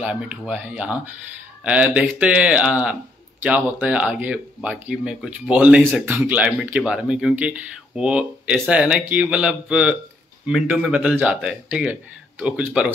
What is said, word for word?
Climate हुआ है यहाँ। देखते हैं क्या होता है आगे। बाकी मैं कुछ बोल नहीं सकता हूँ क्लाइमेट के बारे में, क्योंकि वो ऐसा है ना कि मतलब मिनटों में बदल जाता है, ठीक है, तो कुछ भरोसा